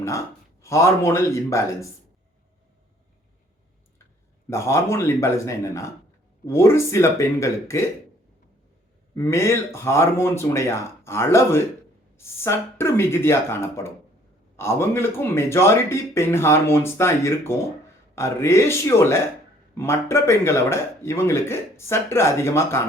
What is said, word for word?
Hormonal imbalance. இந்த hormonal இம்பேலன்ஸ்னா என்னன்னா, ஒரு சில பெண்களுக்கு மேல் ஹார்மோன்ஸ் உடைய அளவு சற்று மிகுதியாக காணப்படும். அவங்களுக்கும் மெஜாரிட்டி பெண் ஹார்மோன்ஸ் தான் இருக்கும். ரேஷியோவில் மற்ற பெண்களை விட இவங்களுக்கு சற்று அதிகமாக காணப்படும்.